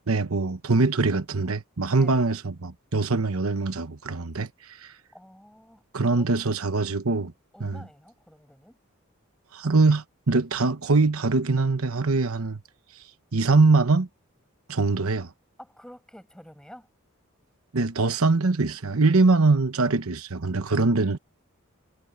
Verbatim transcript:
네, 뭐 도미토리 같은데 막 한 네. 방에서 막 여섯 명, 여덟 명 자고 그러는데 어, 그런 그럼 데서 자가지고 음, 얼마예요? 그런 데는? 하루에 하- 근데 다 거의 다르긴 한데 하루에 한 이, 삼만 원 정도 해요. 아, 그렇게 저렴해요? 근데 더 싼 데도 있어요. 일, 이만 원짜리도 있어요. 근데 그런 데는